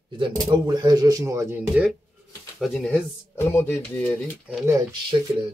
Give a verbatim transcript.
اذا اول حاجه شنو غادي ندير؟ غادي نهز الموديل ديالي على هذا الشكل هذا.